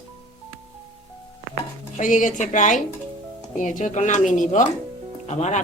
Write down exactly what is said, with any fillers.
হয়ে গেছে প্রায়, চোখ নামিয়ে নিব। আবার